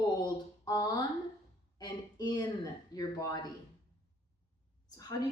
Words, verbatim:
hold on and in your body. So how do you